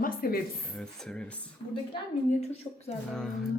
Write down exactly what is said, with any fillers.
Ama severiz. Evet severiz. Buradakiler minyatür çok güzel.